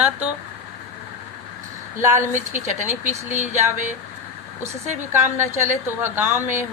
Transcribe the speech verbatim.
तो लाल मिर्च की चटनी पीस ली जावे, उससे भी काम न चले तो वह गांव में